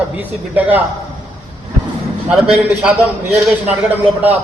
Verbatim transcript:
BC బిడ్డగా నలభై రెండు శాతం రిజర్వేషన్ అడగడం లోపల